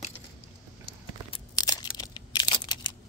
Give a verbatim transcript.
(no speech)